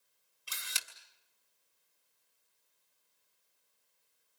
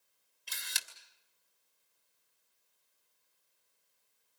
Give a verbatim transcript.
(no speech)